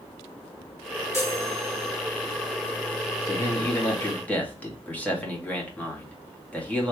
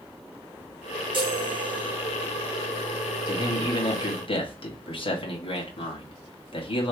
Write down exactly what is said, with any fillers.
To him, even after death, did Persephone grant mine, that he alone